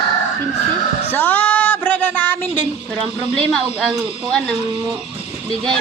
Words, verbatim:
Sobra na namin din. Pero ang problema og ang kuan ang bigay